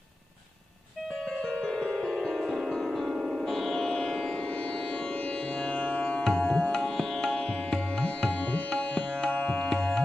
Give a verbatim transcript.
(no speech)